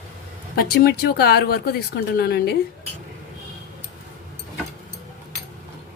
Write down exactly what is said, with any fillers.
పచ్చిమిర్చి ఒక ఆరు వరకు తీసుకుంటున్నానండి.